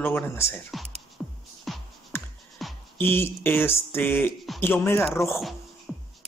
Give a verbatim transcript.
logran hacer. Y este y Omega Rojo.